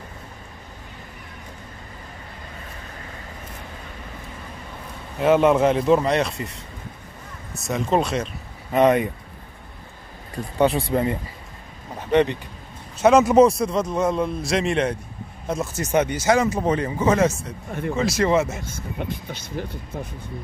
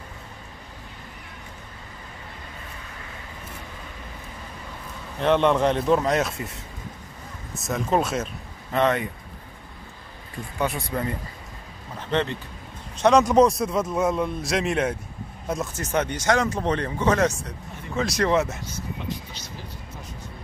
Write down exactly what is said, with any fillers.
يلا الغالي دور معايا خفيف، سهل كل خير. ها هي ثلاثطاش وسبعمية. مرحبا بك. شحال نطلبوه استاذ في هذه الجميله هذه، هذه الاقتصاديه، شحال نطلبوه لهم؟ قولها استاذ، كل شيء واضح. ثلاثطاش وسبعمية.